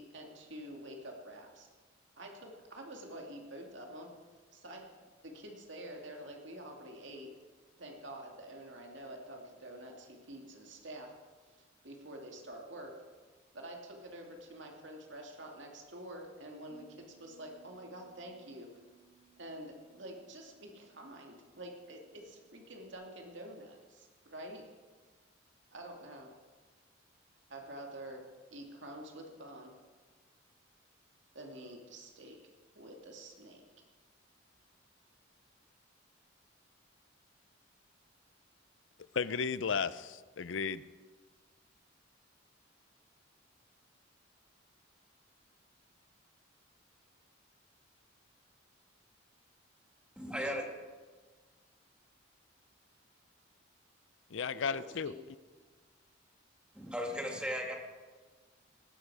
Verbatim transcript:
and two wake-up wraps. I took, I wasn't going to eat both of them. So I, the kids there, they're like, we already ate. Thank God, the owner I know at Dunkin' Donuts, he feeds his staff before they start work. But I took it over to my friend's restaurant next door, and one of the kids was like, oh my God, thank you. And like, just be kind. Like, it, it's freaking Dunkin' Donuts, right? I don't know. I'd rather eat crumbs with bun than eat steak with a snake. Agreed, Les. Agreed. I got it. Yeah, I got it too. I was gonna say I got